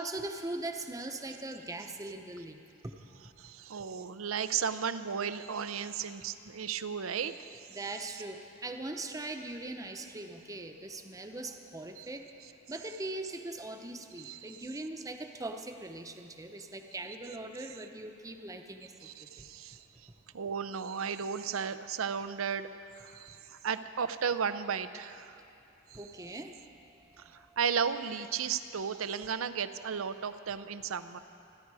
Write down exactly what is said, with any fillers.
Also, the food that smells like a gas cylinder leak. Oh, like someone boiled onions in a shoe, right? That's true. I once tried durian ice cream. Okay, the smell was horrific, but the taste it was oddly sweet. Like durian is like a toxic relationship. It's like terrible order, but you keep liking it secretly. Oh no, I don't sur- surrounded at after one bite. Okay. I love lychees too. Telangana gets a lot of them in summer.